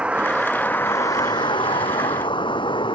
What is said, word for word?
(no speech)